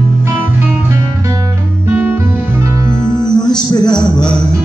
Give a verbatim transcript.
No esperaba